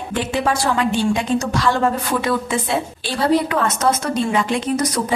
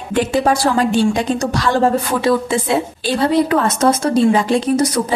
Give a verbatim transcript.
দেখতে পাচ্ছ আমার ডিমটা কিন্তু ভালোভাবে ফুটে উঠতেছে। এইভাবে একটু আস্তে আস্তে ডিম রাখলে কিন্তু স্যুপটা